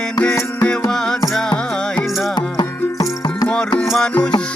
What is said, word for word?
মেনে নেওয়া যায় না, পর মানুষ